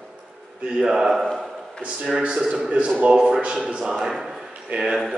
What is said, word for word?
The, uh, the steering system is a low friction design, and